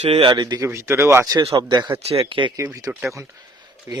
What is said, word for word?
আর এদিকে ভিতরেও আছে, সব দেখাচ্ছে একে একে। ভিতরটা এখন